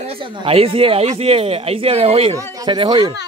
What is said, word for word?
Ahí sí, ahí sí, ahí sí dejó ir, se dejó ir.